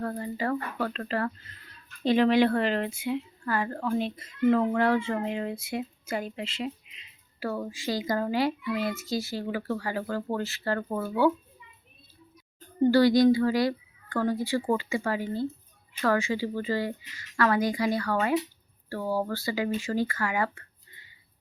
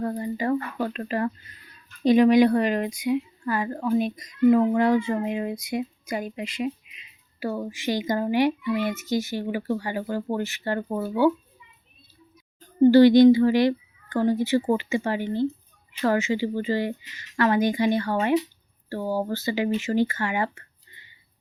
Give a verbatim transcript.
বাগানটাও কতটা এলোমেলো হয়ে রয়েছে আর অনেক নোংরাও জমে রয়েছে চারিপাশে। তো সেই কারণে আমি আজকে সেগুলোকে ভালো করে পরিষ্কার করব। দুই দিন ধরে কোনো কিছু করতে পারিনি সরস্বতী পুজোয় আমাদের এখানে হওয়ায়, তো অবস্থাটা ভীষণই খারাপ।